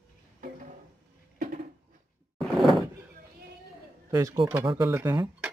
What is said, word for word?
तो इसको कवर कर लेते हैं।